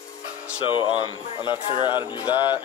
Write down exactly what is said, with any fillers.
So um, I'm gonna have to figure out how to do that.